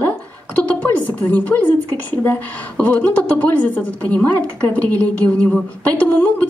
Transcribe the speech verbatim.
Да? Кто-то пользуется, кто-то не пользуется, как всегда. Вот. Ну, тот, кто пользуется, тот понимает, какая привилегия у него. Поэтому мы